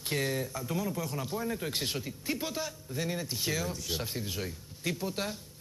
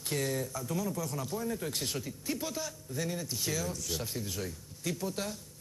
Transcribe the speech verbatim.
Και το μόνο που έχω να πω είναι το εξής, ότι τίποτα δεν είναι τιχαίο σε αυτή τη ζωή. Τίποτα